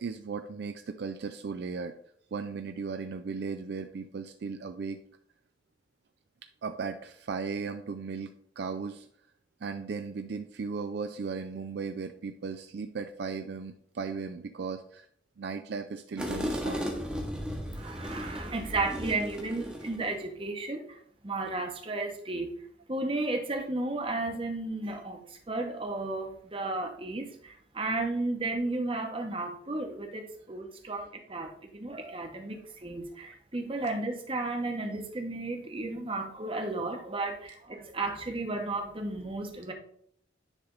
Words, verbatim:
is what makes the culture so layered. One minute you are in a village where people still awake up at five a m to milk cows, and then within few hours you are in Mumbai where people sleep at five a m five a m because nightlife is still going strong. Exactly, and even in the education, Maharashtra is deep. Pune itself known as in Oxford of the East, and then you have a Nagpur with its old strong acad- you know academic scenes. People understand and underestimate you know Nagpur a lot, but it's actually one of the most